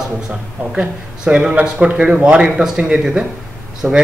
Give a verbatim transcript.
Sir. Okay, so ಎಲ್ಲರೂ ಲಕ್ಷ ಕೊಟ್ಟು ಕೇಳಿ, ಭಾರಿ ಇಂಟ್ರೆಸ್ಟಿಂಗ್ ಐತಿದೆ. ಸೊ